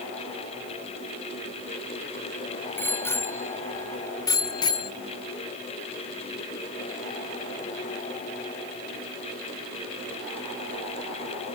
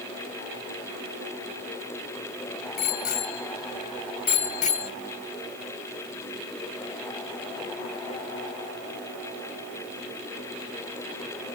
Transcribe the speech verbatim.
(no speech)